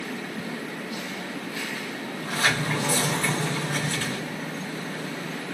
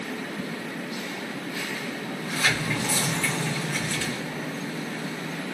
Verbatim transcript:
(no speech)